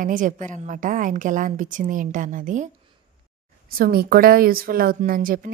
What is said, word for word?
ఆయనే చెప్పారనమాట ఆయనకి ఎలా అనిపించింది ఏంటి అన్నది. సో మీకు కూడా యూస్ఫుల్ అవుతుందని చెప్పి